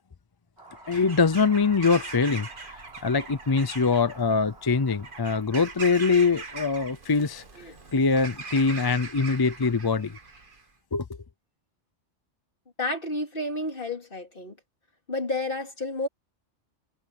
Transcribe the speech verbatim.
It does not mean you are failing. Uh, like it means you are uh, changing. Uh, growth rarely uh, feels clear clean and immediately rewarding. That reframing helps, I think. But there are still more.